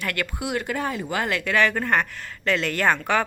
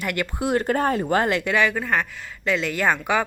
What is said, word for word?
ธัญพืชก็ได้หรือว่าอะไรก็ได้ก็นะคะหลายๆอย่างก็